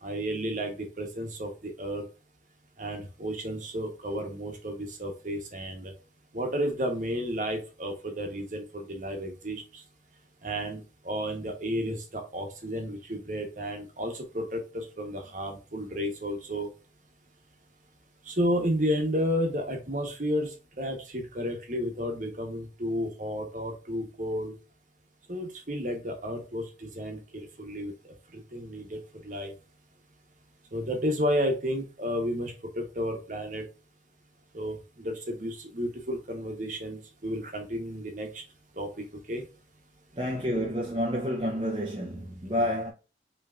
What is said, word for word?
I really like the presence of the earth and oceans so cover most of the surface and water is the main life uh, for the reason for the life exists and on the air is the oxygen which we breathe and also protect us from the harmful rays also. So in the end, uh, the atmosphere traps heat correctly without becoming too hot or too cold. So it feels like the earth was designed carefully with everything needed for life. So that is why I think uh, we must protect our planet. So that's a beau- beautiful conversations. We will continue in the next topic. Okay. Thank you. It was a wonderful conversation. Bye.